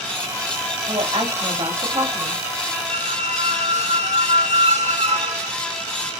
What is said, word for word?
Oh, I smell about the coffee.